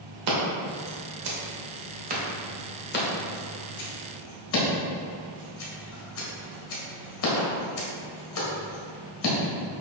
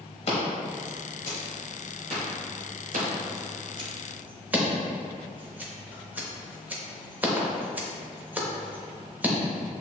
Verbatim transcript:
(no speech)